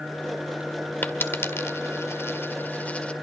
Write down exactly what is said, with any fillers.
(no speech)